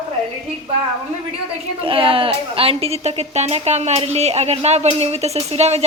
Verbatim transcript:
aunty जी तो कितना ना काम मार ली, अगर ना बननी हुई तो ससुरा में